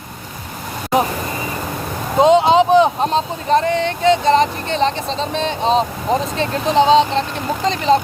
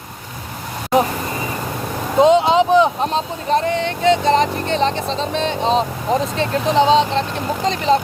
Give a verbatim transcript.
तो अब हम आपको दिखा रहे हैं कि कराची के इलाके सदर में और उसके गिरदोनवा कराची के मुख्तलिफ इलाकों